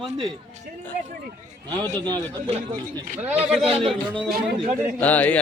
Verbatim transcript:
మంది